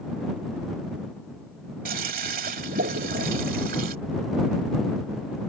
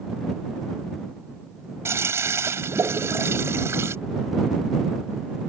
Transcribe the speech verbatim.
(no speech)